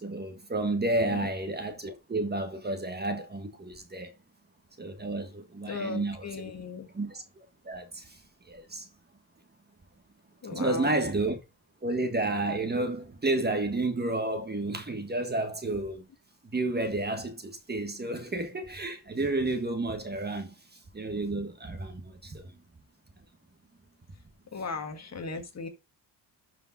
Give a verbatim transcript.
So from there, I had to stay back because I had uncles there. So that was when I was able to Okay. experience that. Yes. It was Wow. nice though. Only that, you know, place that you didn't grow up, you you just have to be where they ask you to stay. So I didn't really go much around. Didn't really go around much. So Wow. Honestly.